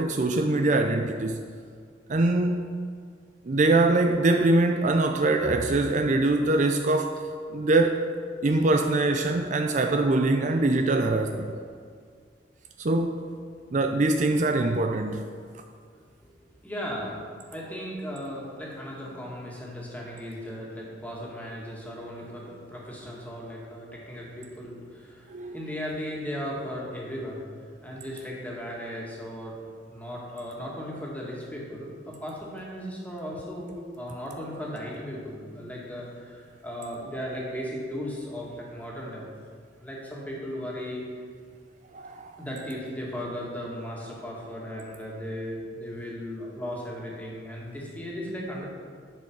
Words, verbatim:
social media identities, and they are like they prevent unauthorized access and reduce the risk of their impersonation and cyberbullying and digital harassment. So the, these things are important. Yeah, I think uh, like another common misunderstanding is that like password managers are only for professionals or like uh, technical people. In reality, they are for everyone, and just like the wallets or not uh, not only for the rich people. Uh, password managers are also uh, not only for the I T people. Like uh, uh, they are like basic tools of like modern life. Like some people worry that if they forgot the master password and uh, they they will lose everything, and this fear is like under